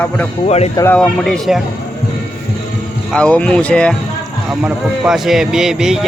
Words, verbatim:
આપણે ફુવાળી તળાવવા મળી છે. આ ઓમું છે, અમારા પપ્પા છે, બે બે